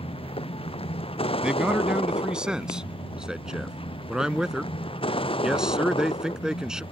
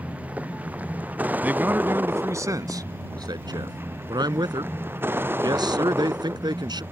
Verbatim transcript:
They got her down to three cents, said Jeff, but I'm with her. Yes, sir, they think they can sh